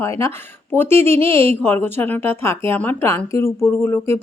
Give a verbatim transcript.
হয় না। প্রতিদিনই এই ঘর গোছানোটা থাকে আমার। ট্রাঙ্কের উপরগুলোকে